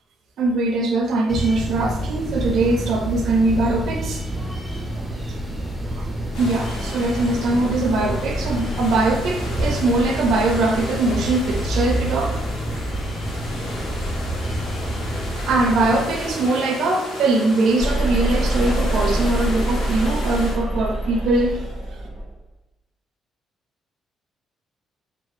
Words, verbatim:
I'm great as well. Thank you so much for asking. So today's topic is going to be biopics. Yeah, so let's understand what is a biopic. So a biopic is more like a biographical motion picture if you talk. And biopic is more like a film based on a real life story of a person or a group of you know, or a group of uh, people